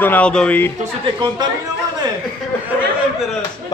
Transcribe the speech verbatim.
Donaldovi. To sú tie kontaminované. Ja neviem teraz.